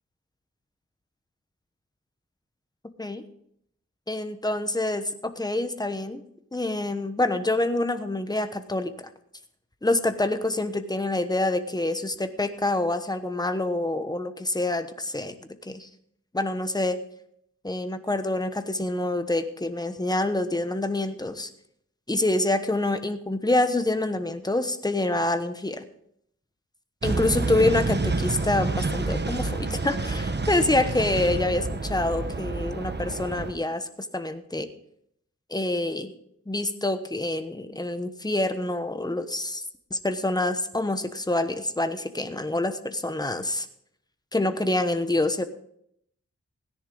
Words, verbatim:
Ok. Entonces, ok, está bien. Em, bueno, yo vengo de una familia católica. Los católicos siempre tienen la idea de que si usted peca o hace algo malo o, o lo que sea, yo qué sé, de que, bueno, no sé, eh, me acuerdo en el catecismo de que me enseñaron los diez mandamientos y si decía que uno incumplía esos diez mandamientos, te llevaba al infierno. Incluso tuve una catequista bastante homofóbica que decía que ella había escuchado que una persona había supuestamente eh, visto que en, en el infierno los, las personas homosexuales van y se queman, o las personas que no creían en Dios se